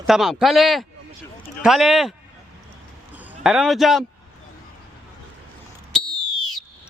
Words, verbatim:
Tamam. Kale. Kale. Eren hocam.